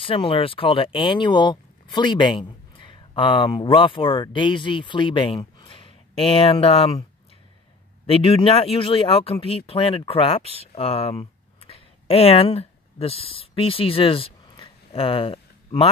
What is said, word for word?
similar. It's called an annual fleabane, um, rough or daisy fleabane. And um, they do not usually outcompete planted crops. Um, and the species is uh,